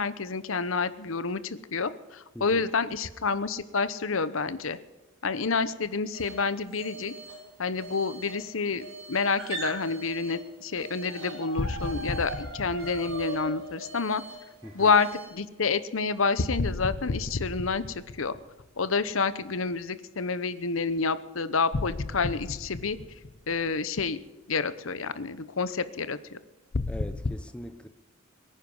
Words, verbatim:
herkesin kendine ait bir yorumu çıkıyor. O yüzden işi karmaşıklaştırıyor bence. Hani inanç dediğimiz şey bence biricik. Hani bu birisi merak eder, hani birine şey öneride bulunursun ya da kendi deneyimlerini anlatırsın ama bu artık dikte etmeye başlayınca zaten iş çığırından çıkıyor. O da şu anki günümüzdeki Semevi dinlerin yaptığı daha politikayla iç içe bir e, şey yaratıyor, yani bir konsept yaratıyor. Evet, kesinlikle.